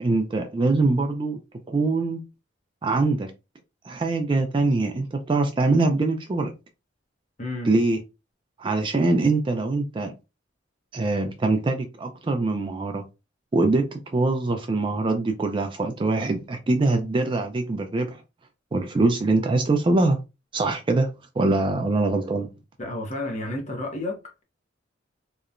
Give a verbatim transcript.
أنت لازم برضه تكون عندك حاجة تانية أنت بتعرف تعملها بجانب شغلك. إمم. ليه؟ علشان أنت لو أنت آآ بتمتلك أكتر من مهارة وقدرت توظّف المهارات دي كلّها في وقت واحد، أكيد هتدِر عليك بالربح والفلوس اللي أنت عايز توصل لها، صح كده والّا والّا أنا غلطان؟ لأ، هو فعلًا يعني أنت رأيك